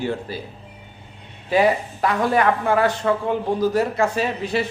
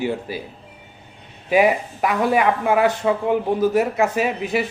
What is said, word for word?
ভিডিওতে। তাহলে আপনারা সকল বন্ধুদের কাছে বিশেষ